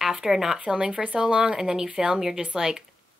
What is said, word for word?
after not filming for so long and then you film, you're just like,